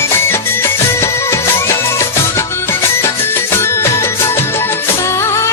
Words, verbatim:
(no speech)